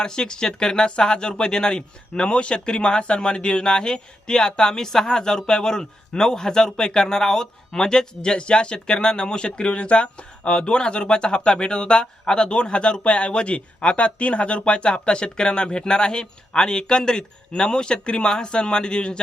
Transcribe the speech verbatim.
वार्षिक शेतकऱ्यांना सहा हजार रुपये देणारी नमो शेतकरी महासन्मानित योजना आहे ती आता आम्ही सहा हजार रुपयावरून नऊ हजार रुपये करणार आहोत। म्हणजेच ज्या शेतकऱ्यांना नमो शेतकरी योजनेचा दोन हजार रुपयाचा हप्ता भेटत होता आता दोन हजार रुपयाऐवजी आता तीन हजार रुपयाचा हप्ता शेतकऱ्यांना भेटणार आहे। आणि एकंदरीत नमो शेतकरी महासन्मानित योजनेच्या